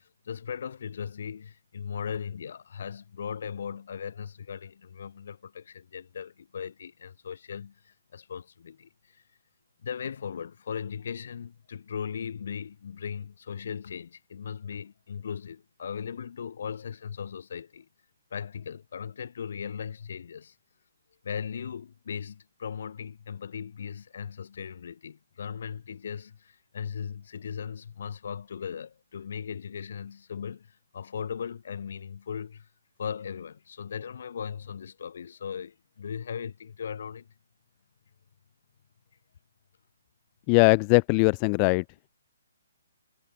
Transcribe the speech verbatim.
The spread of literacy in modern India has brought about awareness regarding environmental protection, gender equality, and social responsibility. The way forward for education to truly be, bring social change, it must be inclusive, available to all sections of society, practical, connected to real life changes, value based, promoting empathy, peace, and sustainability. Government, teachers, and ci- citizens must work together to make education accessible, affordable, and meaningful for everyone. So, that are my points on this topic. So, do you have anything to add on it? Yeah, exactly. You are saying right.